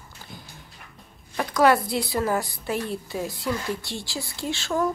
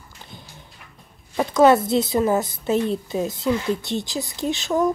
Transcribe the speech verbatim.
Подклад здесь у нас стоит синтетический шелк.